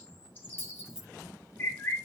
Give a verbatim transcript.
(no speech)